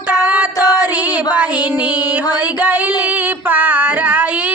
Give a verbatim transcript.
तोरी बहिनी हो गईली पाराई।